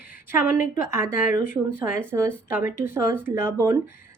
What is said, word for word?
সামান্য একটু আদা, রসুন, সয়া সস, টমেটো সস, লবণ,